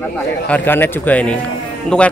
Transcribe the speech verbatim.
Harga net juga ini. Untuk